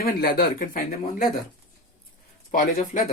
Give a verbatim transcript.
Even leather, you can find them on leather, polish of leather.